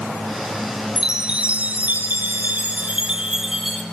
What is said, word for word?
(no speech)